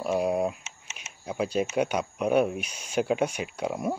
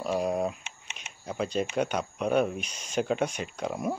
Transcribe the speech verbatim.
අප එක තප්පර විස්සකට සෙට් කරමු.